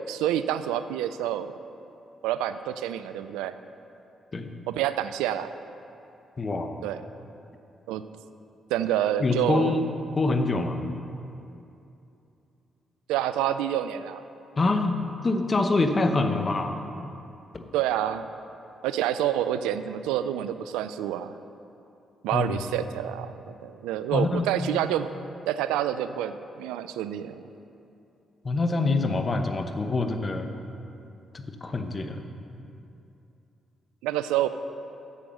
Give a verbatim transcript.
所以当时我要毕业的时候，我老板都签名了，对不对？对。我被他挡下来。哇。对。我整个就拖拖很久嘛。对啊，拖到第六年了。啊，这个教授也太狠了吧！对啊，而且还说我我简怎么做的论文都不算数啊，我要 reset 啦。我我在学校就在台大的时候就不会没有很顺利了。哇，那这样你怎么办？怎么突破这个这个困境呢？那个时候